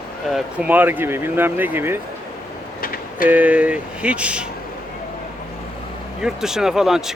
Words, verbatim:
e, kumar gibi, bilmem ne gibi e, hiç yurt dışına falan çık